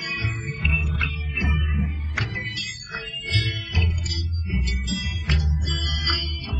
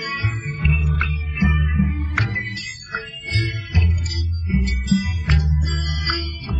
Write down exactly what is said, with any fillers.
(no speech)